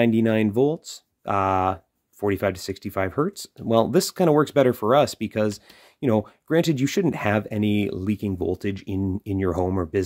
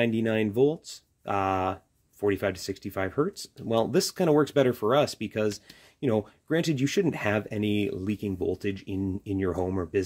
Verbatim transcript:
ninety-nine volts, uh, forty-five to sixty-five hertz. Well, this kind of works better for us because, you know, granted, you shouldn't have any leaking voltage in, in your home or business.